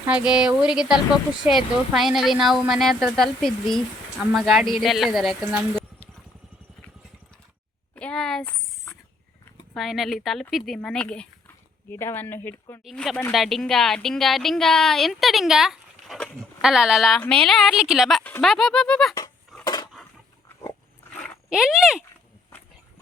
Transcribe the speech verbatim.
ಹಾಗೆ ಊರಿಗೆ ತಲುಪೋ ಖುಷಿ ಆಯ್ತು. ಫೈನಲಿ ನಾವು ಮನೆ ಹತ್ರ ತಲುಪಿದ್ವಿ. ಅಮ್ಮ ಗಾಡಿ ಹಿಡಿಯಲ್ಲಿದ್ದಾರೆ, ಯಾಕಂದ್ರೆ ನಮ್ದು ಯಸ್ ಫೈನಲಿ ತಲುಪಿದ್ವಿ ಮನೆಗೆ. ಗಿಡವನ್ನು ಹಿಡ್ಕೊಂಡು ಡಿಂಗ ಬಂದ. ಡಿಂಗ ಡಿಂಗ ಡಿಂಗ ಎಂತ ಡಿಂಗ ಅಲ್ಲ ಅಲ್ಲ ಅಲ್ಲ ಮೇಲೆ ಆಡ್ಲಿಕ್ಕಿಲ್ಲ. ಬಾ ಬಾ ಬಾ ಬಾ ಬಾ. ಎಲ್ಲಿ